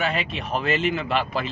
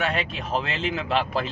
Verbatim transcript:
है कि हवेली में पहले